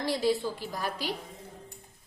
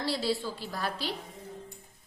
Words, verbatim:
अन्य देशों की भांति